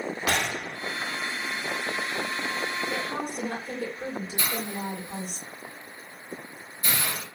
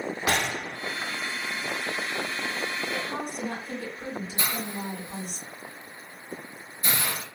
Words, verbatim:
It might not think it prudent to swing it out because